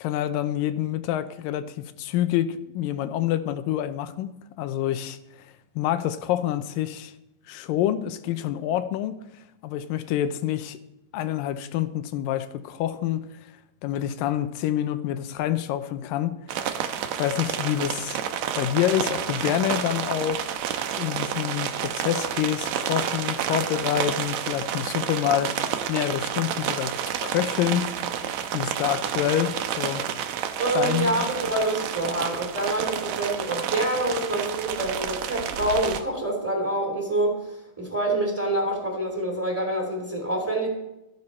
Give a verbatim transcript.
kann halt dann jeden Mittag relativ zügig mir mein Omelett, mein Rührei machen. Also ich mag das Kochen an sich schon, es geht schon in Ordnung, aber ich möchte jetzt nicht eineinhalb Stunden zum Beispiel kochen, damit ich dann zehn Minuten mir das reinschaufeln kann. Ich weiß nicht, wie das bei dir ist, ob du gerne dann auch in diesen Prozess gehst, kochen, vorbereiten, vielleicht im Super mal mehrere Stunden oder köcheln. Wie ist da aktuell so dein... Ja, das ist so. Also da mache ich das gerne und versuche dann ein Rezept drauf und koche das dann auch und so. Und freue ich mich dann da auch drauf, dass mir das aber egal, wenn das ein bisschen aufwendig